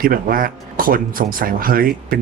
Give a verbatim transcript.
ที่แบบว่าคนสงสัยว่าเฮ้ยเป็น